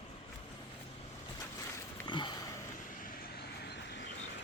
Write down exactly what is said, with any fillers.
(no speech)